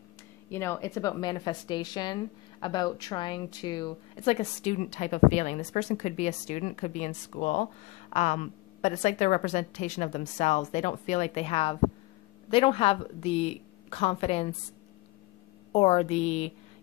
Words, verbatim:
You know, it's about manifestation, about trying to, it's like a student type of feeling. This person could be a student, could be in school, um, but it's like their representation of themselves. They don't feel like they have, they don't have the confidence or the,